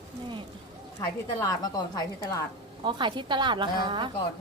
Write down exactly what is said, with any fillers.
นี่ขายที่ตลาดมาก่อนขายที่ตลาดอ๋อขายที่ตลาดเหรอคะก่อน